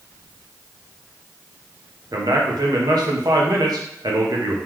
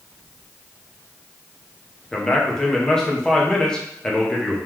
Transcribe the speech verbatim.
Come back with him in less than five minutes, and we'll give you